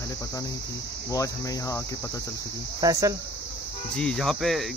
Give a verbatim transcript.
पहले पता नहीं थी, वो आज हमें यहाँ आके पता चल सकी। फैसल जी, जहाँ पे